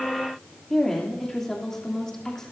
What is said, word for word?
Herein it resembles the most excellent